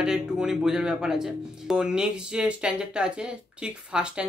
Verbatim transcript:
একটুখানি বোঝার ব্যাপার আছে। তো নেক্সট যে স্ট্যান্ডার্ডটা আছে ঠিক ফার্স্ট